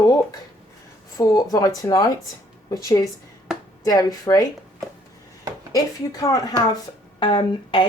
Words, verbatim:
Talk for Vitalite, which is dairy free. If you can't have um, eggs,